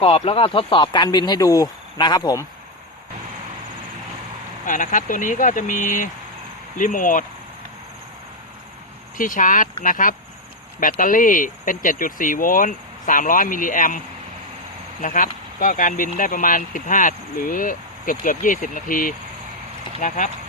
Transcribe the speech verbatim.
กอบแล้วก็ทดสอบการบินให้ดูนะครับผมอ่านะครับตัวนี้ก็จะมีรีโมทที่ชาร์จนะครับแบตเตอรี่เป็น เจ็ดจุดสี่ โวลต์สามร้อยมิลลิแอมป์นะครับก็การบินได้ประมาณสิบห้าหรือเกือบเกือบยี่สิบนาทีนะครับ